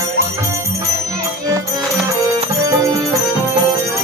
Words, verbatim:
(no speech)